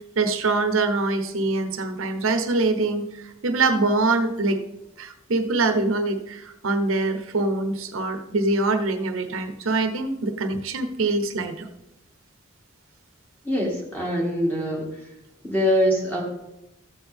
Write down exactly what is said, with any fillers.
Restaurants are noisy and sometimes isolating. People are born like people are you know like on their phones or busy ordering every time. So I think the connection feels lighter. Yes, and uh, there's a